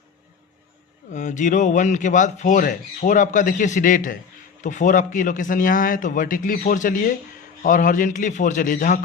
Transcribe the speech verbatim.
zero one के बाद four है, फोर आपका देखिए सीडेट है, तो फोर आपकी लोकेशन यहाँ है, तो वर्टिकली फोर चलिए और हॉरिजॉन्टली फोर चलिए, जहाँ